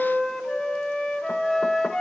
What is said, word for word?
(no speech)